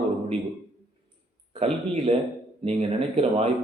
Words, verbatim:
ஒரு முடிவு. கல்வியில் நீங்கள் நினைக்கிற வாய்ப்பு